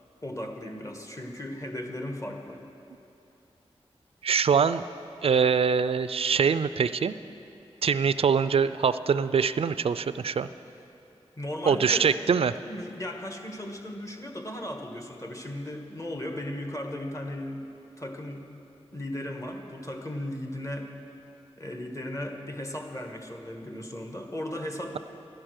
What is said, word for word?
odaklıyım biraz. Çünkü hedeflerim farklı. Şu an ee, şey mi peki? Team lead olunca haftanın beş günü mü çalışıyordun şu an? Normalde, o düşecek değil mi? Yani kaç gün çalıştığını düşünüyor da daha rahat oluyorsun tabii. Şimdi ne oluyor? Benim yukarıda bir tane takım liderim var. Bu takım lidine e, liderine bir hesap vermek zorundayım günün sonunda. Orada hesap